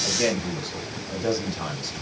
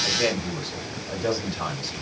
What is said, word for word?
Again, he whistled, a dozen times.